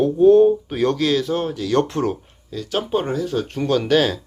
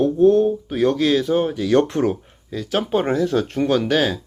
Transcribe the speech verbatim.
오고 또 여기에서 이제 옆으로 점퍼를 해서 준 건데,